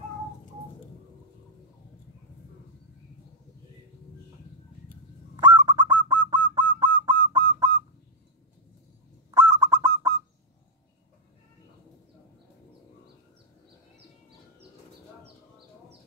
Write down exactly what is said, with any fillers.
(no speech)